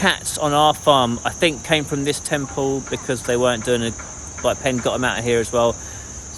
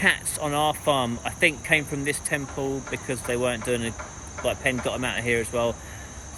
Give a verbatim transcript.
cats on our farm, I think, came from this temple because they weren't doing it. Like Penn got them out of here as well.